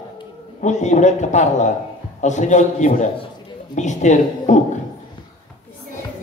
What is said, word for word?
un llibre que parla, el senyor llibre, mister Book.